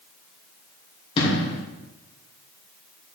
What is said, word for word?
(no speech)